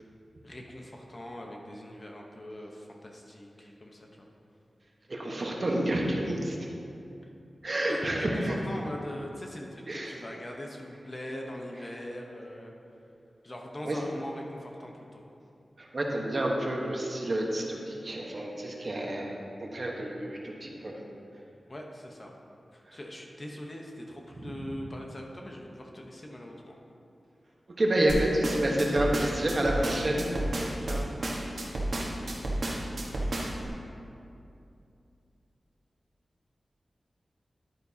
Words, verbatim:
réconfortant avec des univers un peu fantastiques, comme ça, tu vois. Réconfortant une cartooniste. Réconfortant en mode, euh, tu sais, c'est le truc que tu vas regarder sous le plaid, en hiver, euh, genre dans Ouais, un moment réconfortant tout le temps. ouais, t'aimes bien un peu le style euh, dystopique, enfin, tu sais, ce qui est au contraire de utopique, quoi. Ouais, c'est ça. Je, je suis désolé, c'était trop cool de parler de ça avec toi, mais je vais devoir te laisser malheureusement. Ok, bah, y a pas de souci, bah, c'était un plaisir, à la prochaine. Ciao.